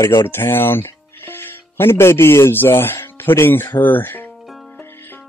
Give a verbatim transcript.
Gotta go to town. Honeybee is uh, putting her